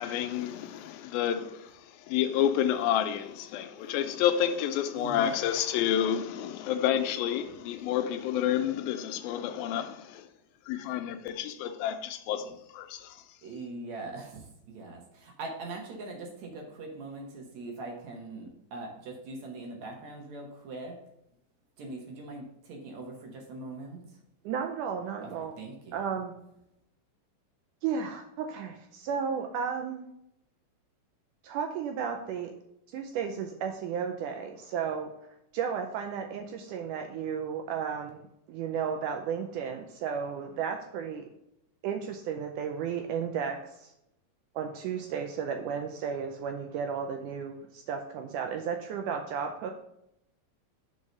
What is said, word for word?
having the the open audience thing, which I still think gives us more access to eventually meet more people that are in the business world that want to refine their pitches, but that just wasn't the person. Yes, yes. I, I'm actually going to just take a quick moment to see if I can uh, just do something in the background real quick. Denise, would you mind taking over for just a moment? Not at all, not at all. Thank you. Um, yeah, okay. So, um, talking about the Tuesdays is S E O day. So, Joe, I find that interesting that you um, you know about LinkedIn. So that's pretty interesting that they re-index on Tuesday so that Wednesday is when you get all the new stuff comes out. Is that true about job posts?